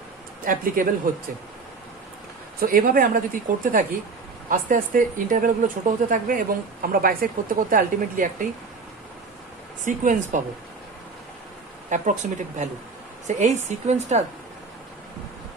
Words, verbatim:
Applicable হচ্ছে। So এভাবে আমরা যদি করতে থাকি আস্তে আস্তে ইন্টারভ্যালগুলো ছোট হতে থাকবে এবং আমরা বাইসেক্ট করতে করতে আলটিমেটলি একটাই সিকোয়েন্স পাবো, অ্যাপ্রক্সিমেটেড ভ্যালু। সে এই সিকোয়েন্সটা